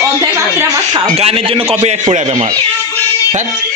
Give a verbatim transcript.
গানের জন্য কপিরাইট পড়ে যাবে আমার।